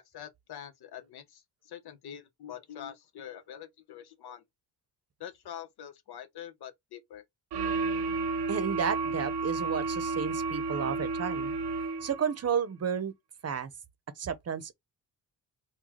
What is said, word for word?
Acceptance admits certainty but trusts your ability to respond. That trust feels quieter but deeper. And that depth is what sustains people over time. So control burned fast, acceptance